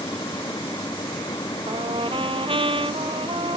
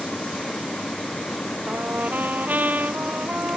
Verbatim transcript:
(no speech)